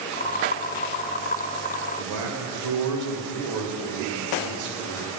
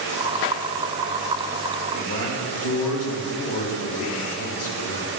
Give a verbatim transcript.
The last doors of the order.